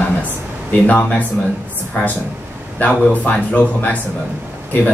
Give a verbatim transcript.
the non-maximum suppression that will find local maximum